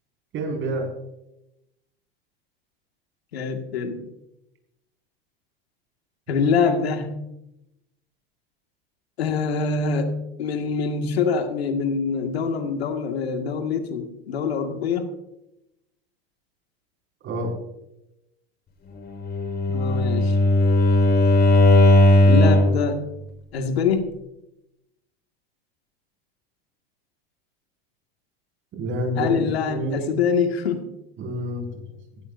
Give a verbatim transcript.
كام بقى؟ كاتب. طب اللاعب ده آه من من فرق من من دولة من دولة دولته دولة أوروبية. اه. اه ماشي. اللاعب ده أسباني. اللاعب هل ده اللاعب اسباني؟ أسباني؟ مم.